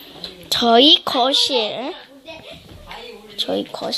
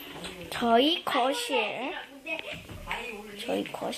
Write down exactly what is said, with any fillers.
저희 거실 저희 거실